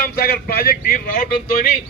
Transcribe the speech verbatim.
Sagar project నీరు రావడంతో